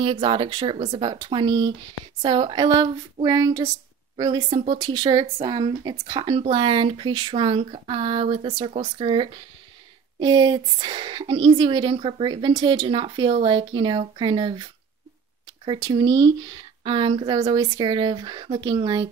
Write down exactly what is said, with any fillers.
The exotic shirt was about twenty. So I love wearing just really simple t-shirts. Um, it's cotton blend, pre-shrunk uh, with a circle skirt. It's an easy way to incorporate vintage and not feel like, you know, kind of cartoony, um, because I was always scared of looking like